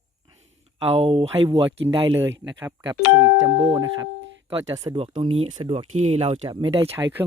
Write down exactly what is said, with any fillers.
เอาให้วัวกินได้เลยนะครับกับสวีทจัมโบ้นะครับก็จะสะดวกตรงนี้สะดวกที่เราจะไม่ได้ใช้เครื่อง